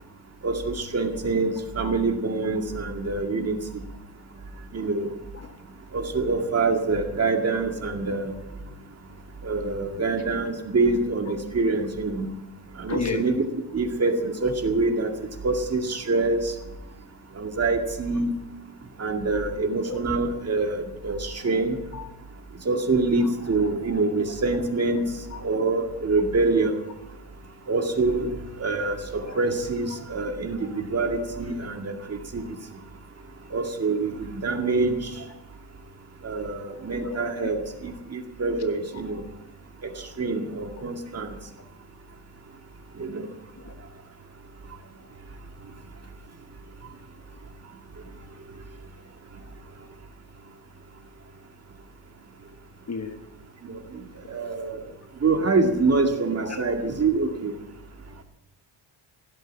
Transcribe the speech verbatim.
also strengthens family bonds and uh, unity. You know, also offers uh, guidance and uh, uh, guidance based on experience. You know, and also Yeah. negative effects in such a way that it causes stress, anxiety, and uh, emotional uh, uh, strain. It also leads to you know resentment or rebellion. Also uh, suppresses uh, individuality and uh, creativity. Also, it damage uh, mental health if, if pressure is you know extreme or constant. You know, Yeah. uh, bro, how is the noise from my side? Is it okay?